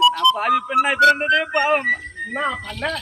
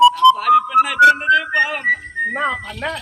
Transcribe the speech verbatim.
நான் பாவி பெண்ணாய் பிறந்ததே பாவம். நான் பண்ண